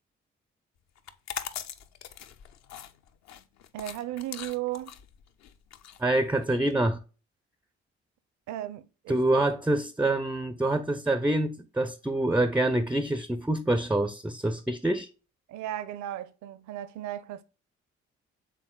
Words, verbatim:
Äh, hallo Livio. Hi Katharina, Ähm, ich, du hattest, ähm, du hattest erwähnt, dass du äh, gerne griechischen Fußball schaust. Ist das richtig? ja genau, ich bin Panathinaikos.